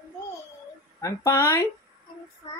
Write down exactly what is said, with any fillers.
I'm fine. I'm fine.